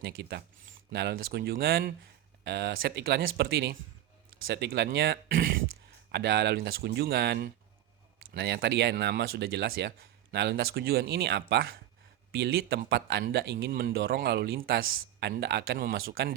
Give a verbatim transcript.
kita. Nah, lalu lintas kunjungan, uh, set iklannya seperti ini. Set iklannya ada lalu lintas kunjungan. Nah, yang tadi ya, nama sudah jelas ya. Nah, lalu lintas kunjungan ini apa? Pilih tempat Anda ingin mendorong lalu lintas. Anda akan memasukkan